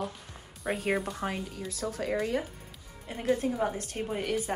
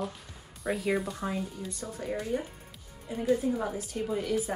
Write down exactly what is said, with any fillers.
right here behind your sofa area. And the good thing about this table is that